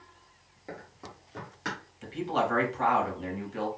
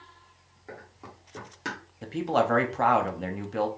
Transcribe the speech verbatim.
The people are very proud of their new built